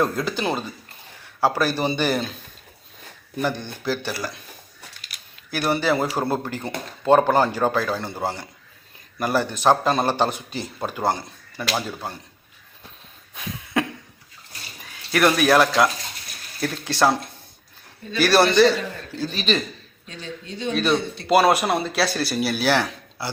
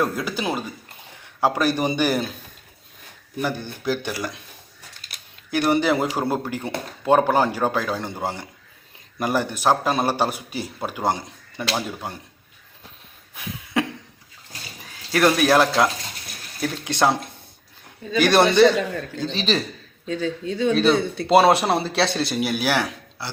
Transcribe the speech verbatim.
எடுத்துன்னு வருது. அப்புறம் இது வந்து என்னது இது பேர் தெரில. இது வந்து எங்கள் ஒய்ஃபு ரொம்ப பிடிக்கும். போகிறப்பெல்லாம் அஞ்சு ரூபா பாக்கெட் வாங்கிட்டு வந்துடுவாங்க. நல்லா இது சாப்பிட்டா நல்லா தலை சுற்றி படுத்துடுவாங்க, நல்லா வாங்கி எடுப்பாங்க. இது வந்து ஏலக்காய். இது கிசான். இது வந்து இது இது இது போன வருஷம் நான் வந்து கேசரி செஞ்சேன் இல்லையா,